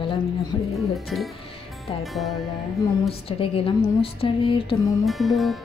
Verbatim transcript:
মিনামরে হচ্ছিল। তারপর মোমো স্টারে গেলাম। মোমো স্টারের মোমোগুলো